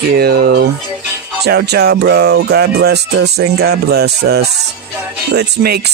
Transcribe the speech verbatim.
you. Ciao, ciao, bro. God bless us and God bless us. Let's make